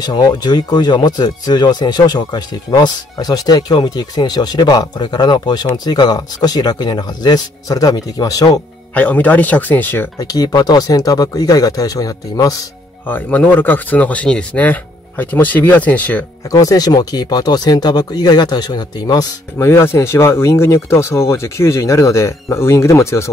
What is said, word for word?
ションをじゅういっこ以上持つ通常選手を紹介していきます。はい、そして今日見ていく選手を知れば、これからのポジション追加が少し楽になるはずです。それでは見ていきましょう。はい、オミダ・アリシャク選手。はい、キーパーとセンターバック以外が対象になっています。はい、まあ、能力は普通の星にですね。はい、ティモシー・ウィア選手。はい、この選手もキーパーとセンターバック以外が対象になっています。まあ、ウィア選手はウイングに行くと総合値きゅうじゅうになるので、まあ、ウイングでも強そう